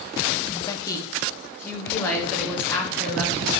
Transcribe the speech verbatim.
Becky, do you realize that it was after I left